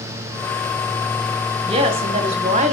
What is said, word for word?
Yes, and that is right